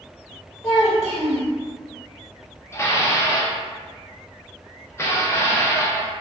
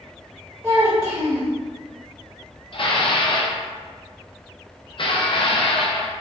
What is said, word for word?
Pelican.